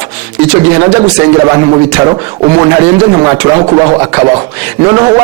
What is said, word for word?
icyo gihe najya gusengera abantu mu bitaro umuntu arembye nkamwaturaho kubaho akabaho noneho